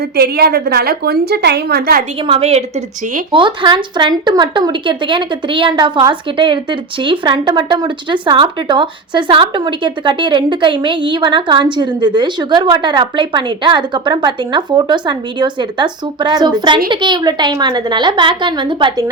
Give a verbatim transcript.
தெரியாததுனால கொஞ்சம் டைம் வந்து அதிகமாகவே எடுத்துருச்சு. போத் ஹேண்ட்ஸ் ஃப்ரண்ட் மட்டும் முடிக்கிறதுக்கே எனக்கு த்ரீ அண்ட் ஆஃப் ஹவர்ஸ் கிட்ட எடுத்துருச்சு. ஃப்ரண்ட் மட்டும் முடிச்சுட்டு சாப்பிட்டுட்டோம். சரி, சாப்பிட்டு முடிக்கிறதுக்காட்டி ரெண்டு கையுமே ஈவனாக காஞ்சி இருந்தது. சுகர் வாட்டர் அப்ளை பண்ணிட்டு அதுக்கப்புறம் பார்த்தீங்கன்னா ஃபோட்டோஸ் அண்ட் வீடியோஸ் எடுத்தால் சூப்பராக இருந்துச்சு. ஃப்ரண்ட்டுக்கே இவ்வளோ டைம் ஆனதுனால பேக் ஹேண்ட் வந்து பார்த்தீங்கன்னா